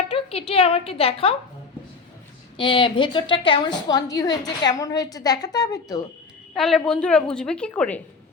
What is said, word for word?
কেটে আমাকে দেখাও, ভেতরটা কেমন স্পঞ্জি হয়েছে, কেমন হয়েছে দেখাতে হবে তো, তাহলে বন্ধুরা বুঝবে কি করে।